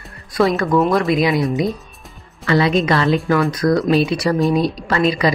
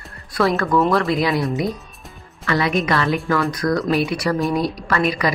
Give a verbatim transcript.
so ఇంకా గోంగూర బిర్యానీ ఉంది, అలాగే గార్లిక్ నాన్స్, మేతి చమేని, పన్నీర్ కర్రీ